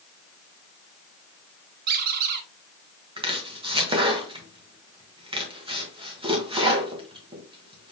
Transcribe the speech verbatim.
(no speech)